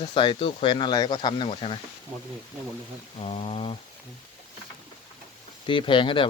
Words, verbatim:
ถ้าใส่ตู้แขวนอะไรก็ทำได้หมดใช่ไหมหมดเลยได้หมดเลยครับอ๋อตีแพงให้ได้